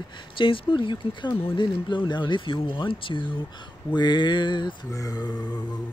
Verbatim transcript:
James Moody, you can come on in and blow now if you want to. We're through.